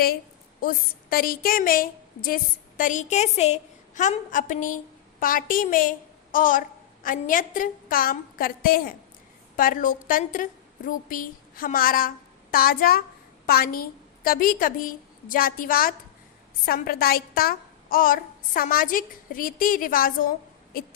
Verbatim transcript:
उस तरीके में जिस तरीके से हम अपनी पार्टी में और अन्यत्र काम करते हैं, पर लोकतंत्र रूपी हमारा ताज़ा पानी कभी कभी जातिवाद, सांप्रदायिकता और सामाजिक रीति रिवाजों